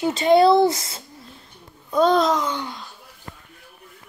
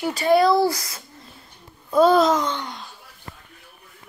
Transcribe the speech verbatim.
Two tails. Ugh.